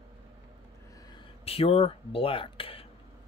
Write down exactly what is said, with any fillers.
Pure black.